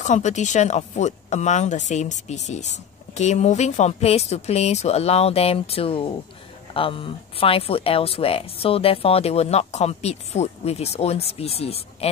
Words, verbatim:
competition of food among the same species. Okay, moving from place to place will allow them to um, find food elsewhere. So therefore, they will not compete food with its own species. And